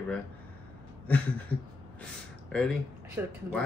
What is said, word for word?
bro. Ready? I should have